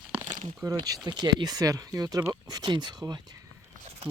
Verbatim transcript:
Ну, коротше, таке. І сир. Його треба в тінь сховати.